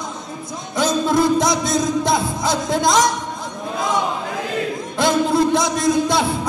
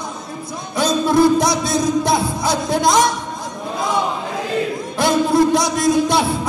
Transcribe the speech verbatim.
Ömrüde bir defetine, ömrüde bir defetine